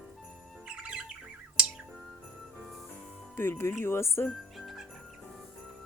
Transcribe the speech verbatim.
Bülbül yuvası.